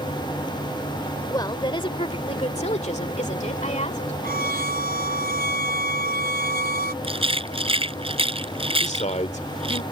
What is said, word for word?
Well, that is a perfectly good syllogism, isn't it? I asked. Besides,